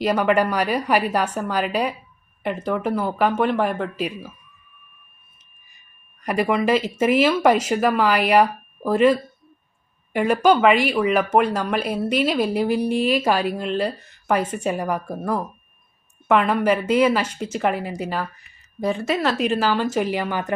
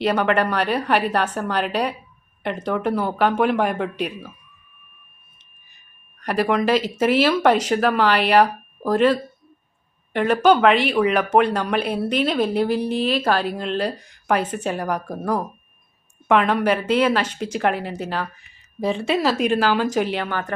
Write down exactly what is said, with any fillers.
യമഭടന്മാർ ഹരിദാസന്മാരുടെ അടുത്തോട്ട് നോക്കാൻ പോലും ഭയപ്പെട്ടിരുന്നു. അതുകൊണ്ട് ഇത്രയും പരിശുദ്ധമായ ഒരു എളുപ്പ വഴി ഉള്ളപ്പോൾ നമ്മൾ എന്തിന് വലിയ വലിയ കാര്യങ്ങളിൽ പൈസ ചെലവാക്കുന്നു? പണം വെറുതെ നശിപ്പിച്ച് കളയുന്ന എന്തിനാ? വെറുതെ തിരുനാമം ചൊല്ലിയാൽ മാത്രം